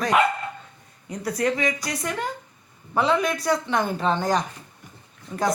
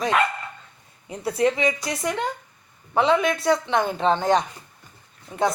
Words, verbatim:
ఇంతసేపు వెయిట్ చేసాడు, మళ్ళీ లేట్ చేస్తున్నావు ఏంట్రా అన్నయ్య? ఇంకా